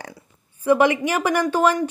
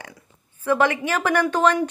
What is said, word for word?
Sebaliknya, penentuan